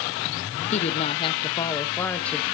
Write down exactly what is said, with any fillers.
He did not have to follow far to